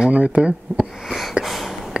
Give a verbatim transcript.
One right there.